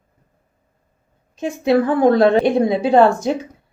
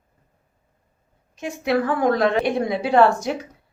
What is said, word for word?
Kestiğim hamurları elimle birazcık